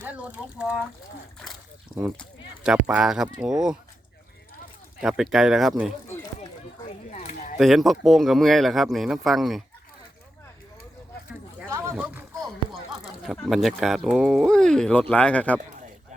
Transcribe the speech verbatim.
แล้วรถหลวงพ่อจับปลาครับโอ้จับไปไกลแล้วครับนี่แต่เห็นพักโป่งกับเมื่อยแหละครับนี่น้ำฟังนี่ครับบรรยากาศโอ้ยรถร้ายครับ